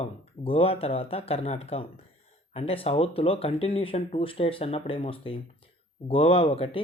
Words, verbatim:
గోవా తర్వాత కర్ణాటక ఉంది. అంటే సౌత్లో కంటిన్యూషన్ టూ స్టేట్స్ అన్నప్పుడు ఏమొస్తాయి, గోవా ఒకటి